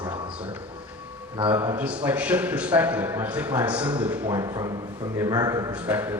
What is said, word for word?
officer. And I'll, I'll just like shift perspective. And I take my assemblage point from, from the American perspective